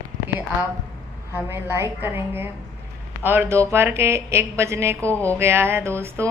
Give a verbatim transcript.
कि आप हमें लाइक करेंगे। और दोपहर के एक बजने को हो गया है दोस्तों।